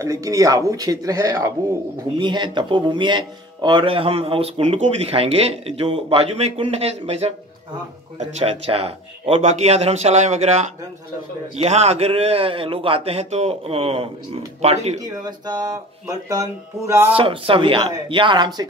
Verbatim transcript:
लेकिन ये आबू क्षेत्र है, आबू भूमि है, तपोभूमि है। और हम उस कुंड को भी दिखाएंगे जो बाजू में कुंड है भाई साहब। हाँ, अच्छा अच्छा। और बाकी यहाँ धर्मशालाएं वगैरह, यहाँ अगर लोग आते हैं तो पार्टी की व्यवस्था, बर्तन पूरा सब सब यहाँ यहाँ आराम से